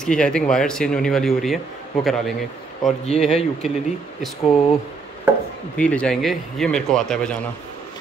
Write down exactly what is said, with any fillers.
इसकी I think wire change होने वाली हो रही है, वो करा लेंगे। और ये है यूकेलेली, इसको भी ले जाएंगे, ये मेरे को आता है बजाना।